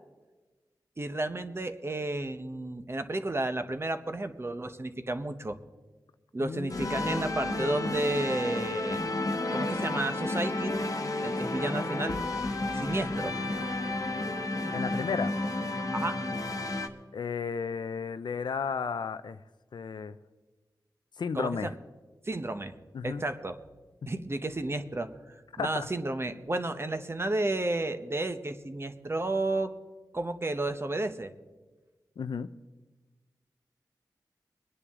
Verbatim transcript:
Y realmente en, en la película, en la primera, por ejemplo, lo escenifican mucho. Lo escenifican en la parte donde, ¿cómo se llama? Society, el que es villano al final, Siniestro. En la primera. Ajá. Eh, le era este Síndrome. Síndrome, uh-huh. Exacto. ¿De qué Siniestro? No, Síndrome. Bueno, en la escena de, de él, que Siniestro como que lo desobedece. Uh-huh.